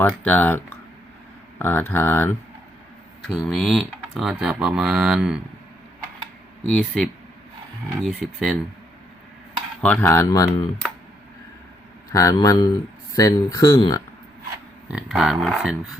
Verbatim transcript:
วัดจากฐานถึงนี้ก็จะประมาณยี่สิบยี่สิบเซนเพราะฐานมันฐานมันเซนครึ่งอ่ะฐานมันเซน